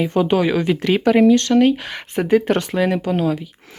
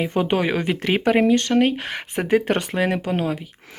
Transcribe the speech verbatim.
водою у відрі перемішаний, садити рослини по новій.